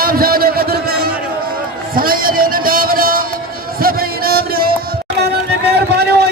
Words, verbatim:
Sai